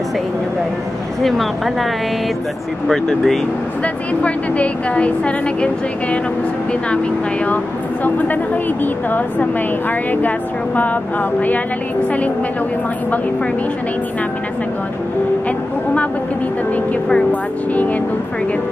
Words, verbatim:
sa inyo guys. Kasi yung mga palights. That's it for today. So that's it for today guys. Sana nag-enjoy kayo. Nabusog din namin kayo. So punta na kayo dito sa may Aria Gastropub. Um, ayan, lalagay ko sa link below yung mga ibang information na hindi namin nasagot. And kung umabot ka dito, thank you for watching. And don't forget